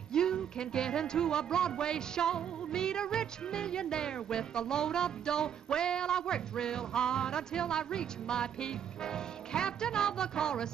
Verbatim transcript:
You can get into a Broadway show, meet a rich millionaire with a load of dough. Well, I worked real hard until I reached my peak. Captain of the chorus